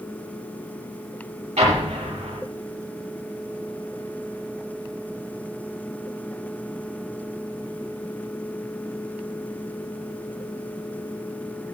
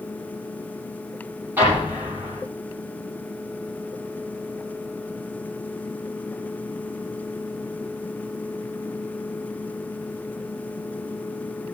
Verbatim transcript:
(no speech)